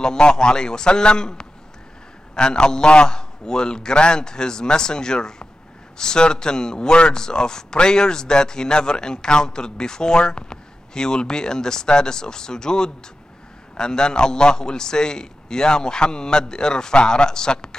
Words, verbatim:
sallallahu alayhi wasallam, and Allah will grant His messenger certain words of prayers that he never encountered before. He will be in the status of sujood, and then Allah will say, Ya Muhammad irfa' ra'sak,